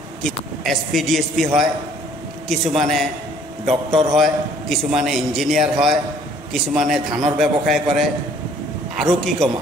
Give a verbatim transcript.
S P D S P है किसुमाने doctor है किसुमाने engineer है किसुमाने धानर व्यवसाय करे आरो की कम